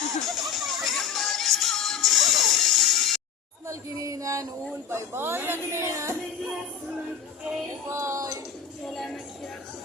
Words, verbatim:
Nalgininan, ul, bye bye. Nalgininan. Bye.